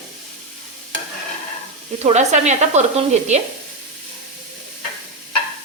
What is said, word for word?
हे थोडासा मी आता परतून घेते.